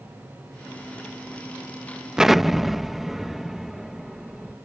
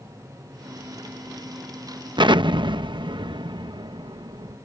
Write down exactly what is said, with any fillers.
(no speech)